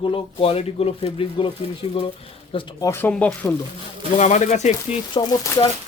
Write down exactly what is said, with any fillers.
গুলো কোয়ালিটিগুলো ফেব্রিকগুলো ফিনিশিংগুলো জাস্ট অসম্ভব সুন্দর এবং আমাদের কাছে একটি চমৎকার